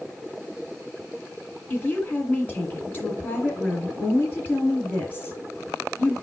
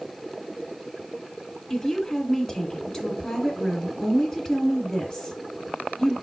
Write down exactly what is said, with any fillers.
If you have me taken to a private room only to tell me this, you